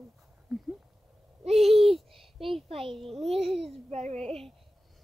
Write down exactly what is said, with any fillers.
Mm-hmm. he's, he's fighting with his brother.